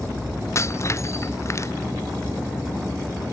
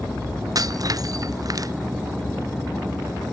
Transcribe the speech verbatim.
(no speech)